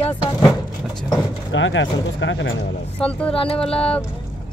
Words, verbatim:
अच्छा, कहाँ का है संतोष? कहाँ का रहने वाला? संतोष रहने वाला